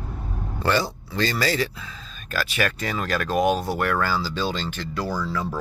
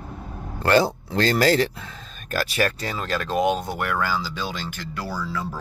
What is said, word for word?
Well, we made it. Got checked in. We got to go all the way around the building to door number